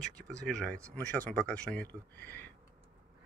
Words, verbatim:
типа заряжается. Но сейчас он показывает, что нету